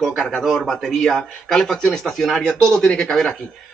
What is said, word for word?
cargador, batería, calefacción estacionaria, todo tiene que caber aquí.